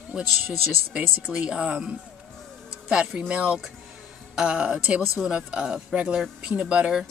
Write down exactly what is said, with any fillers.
which is just basically um, fat-free milk, a tablespoon of, of regular peanut butter,